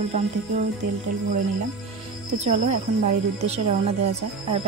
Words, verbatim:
Pump থেকে ওই তেল টেল ভরে নিলাম। তো চলো এখন বাড়ির উদ্দেশ্যে রওনা দেওয়া যাক। আর